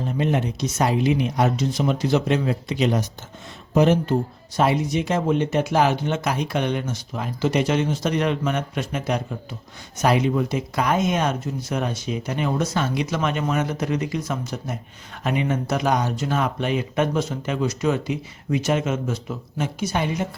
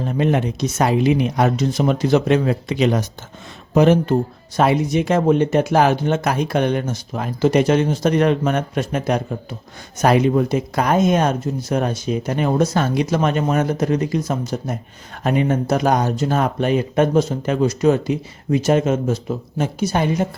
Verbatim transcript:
मिळणार आहे की सायलीने अर्जुनसमोर तिचं प्रेम व्यक्त केलं असतं, परंतु सायली जे काय बोलले त्यातलं अर्जुनला काही कळलेलं नसतो आणि तो त्याच्यावरती नुसता तिच्या मनात प्रश्न तयार करतो. सायली बोलते, काय हे अर्जुन सर असे, त्याने एवढं सांगितलं माझ्या मनाला तरी देखील समजत नाही. आणि नंतरला अर्जुन हा आपला एकटाच बसून त्या गोष्टीवरती विचार करत बसतो, नक्की सायलीला